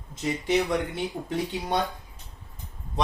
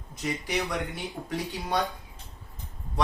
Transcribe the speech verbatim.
જે તે વર્ગની ઉપલી કિંમત